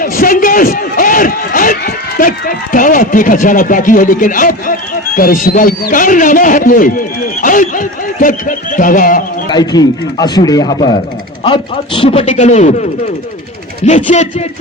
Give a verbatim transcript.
संघर्ष और अंत तक दावा देखा जाना बाकी है, लेकिन अब करिश्माई कारनामा है ये, अंत तक दावा आई थी आंसू ने यहाँ पर। अब सुपर टिकलो निश्चित